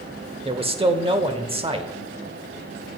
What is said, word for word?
There was still no one in sight.